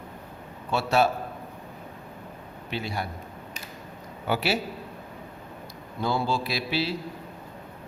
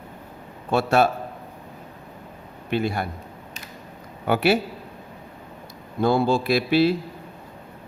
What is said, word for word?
kotak pilihan. Okey. Nombor K P